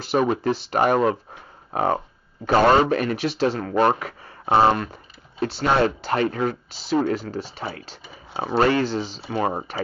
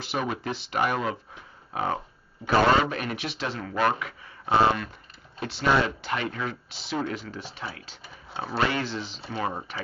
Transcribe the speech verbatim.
so with this style of uh, garb, and it just doesn't work. Um, it's not a tight, her suit isn't this tight. Uh, Rey's is more tight.